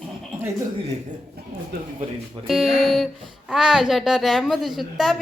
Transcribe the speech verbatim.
ਆ ਸਾਡਾ ਰਹਿਮਤ ਸੁੱਤਾ